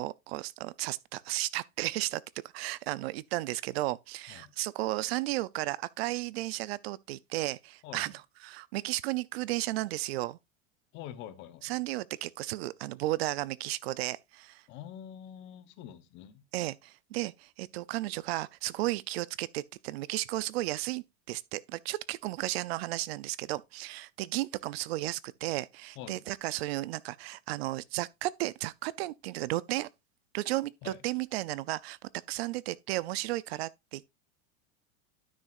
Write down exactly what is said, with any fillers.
こう、さした、したって、したってとか、あの、行ったんですけど、はい。そこ、サンディエゴから赤い電車が通っていて、はい。あの、メキシコに行く電車なんですよ。はい、はい、はい。はい。サンディエゴって結構すぐ、あの、ボーダーがメキシコで、ああ、そうなんですね。ええ。で、えっと、彼女がすごい気をつけてって言ったの、メキシコはすごい安いんですって。まあ、ちょっと結構昔あの話なんですけど、で、銀とかもすごい安くて、で、はい。だからそういうなんか、あの、雑貨店、雑貨店っていうのが露店、路上み、はい。露店みたいなのがもうたくさん出てて面白いからって言っ